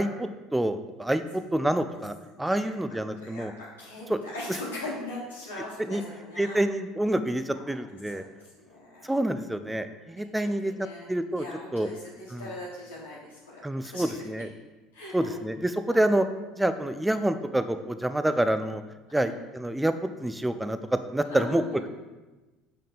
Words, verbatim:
iPod iPod Nano とか、ああいうのじゃなくても、ちょ携帯に携帯に音楽入れちゃってるんでそうなんですよね。携帯に入れちゃってると、ちょっと、うん。あの、そうですね。そうですね。で、そこであの、じゃあこのイヤホンとかがこう邪魔だから、あの、じゃあ、あの、イヤーポッツにしようかなとかってなったら、もうこれ